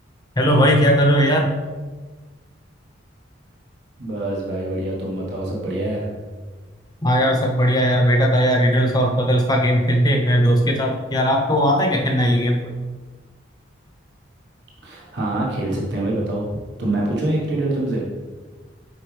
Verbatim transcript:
Hello भाई, क्या कर रहे हो यार? बस भाई बढ़िया। तुम बताओ, सब बढ़िया है। हाँ यार, सब बढ़िया यार। बैठा था यार, रिडल्स और पजल्स का गेम खेलते हैं मेरे दोस्त के साथ। यार आपको आता है क्या खेलना ये गेम? हाँ हाँ, खेल सकते हैं भाई। बताओ, तो मैं पूछूं एक रिडल तुमसे।